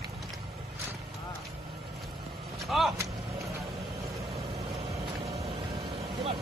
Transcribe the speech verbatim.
Ah!